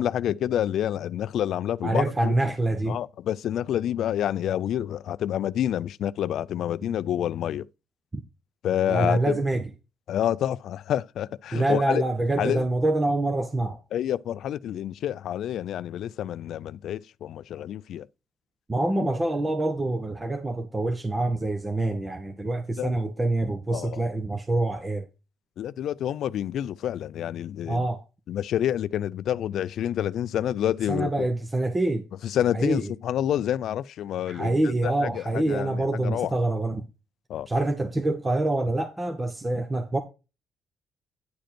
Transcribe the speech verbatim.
حاجه كده اللي هي النخله اللي عاملاها في البحر عارفها دي. النخلة دي. اه بس النخله دي بقى يعني يا ابو قير هتبقى مدينه مش نخله بقى، هتبقى مدينه جوه الميه. لا لا لازم فهتبقى اجي. اه طبعا. لا هو لا حاليا لا بجد، ده حاليا الموضوع ده انا اول مرة اسمعه. هي في مرحله الانشاء حاليا يعني لسه ما ما انتهتش، فهم شغالين فيها. ما هم ما شاء الله برضو الحاجات ما بتطولش معاهم زي زمان، يعني دلوقتي لا سنة والتانية بتبص اه تلاقي المشروع ايه. لا دلوقتي هم بينجزوا فعلا يعني ال- اه المشاريع اللي كانت بتاخد عشرين ثلاثين سنه دلوقتي سنة بقت سنتين. في سنتين، حقيقي سبحان الله ازاي ما اعرفش. ما الانجاز حقيقي ده اه حاجه حقيقي حاجه انا يعني برضو حاجه روعه. مستغرب. انا مش اه عارف انت بتيجي القاهرة ولا لا، بس احنا